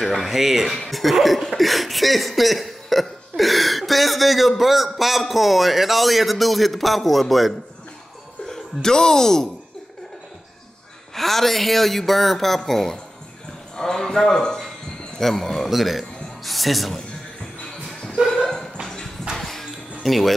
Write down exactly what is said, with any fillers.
I'm head. This nigga, this nigga burnt popcorn, and all he had to do was hit the popcorn button. Dude, how the hell you burn popcorn? I don't know. That mother, look at that, sizzling. Anyway.